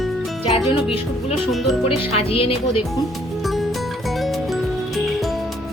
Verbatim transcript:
যার জন্য বিস্কুটগুলো সুন্দর করে সাজিয়ে নেব। দেখুন